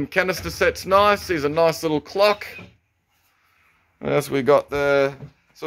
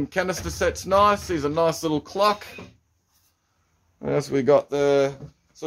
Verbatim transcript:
Canister set's nice. There's a nice little clock. As we got the